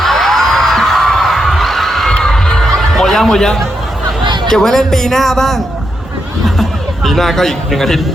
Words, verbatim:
หมดยังหมดยังเก็บไว้เล่นปีหน้าบ้างปีหน้าก็อีกหนึ่งอาทิตย์